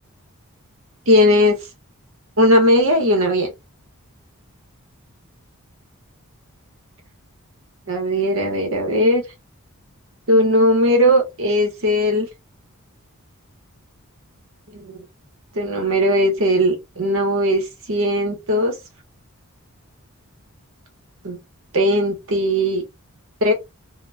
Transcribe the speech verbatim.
Tienes una media y una bien. A ver, a ver, a ver. Tu número es el... Tu número es el novecientos veintitrés.